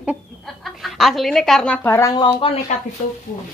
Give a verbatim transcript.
Asline karena barang longko nekat dituku.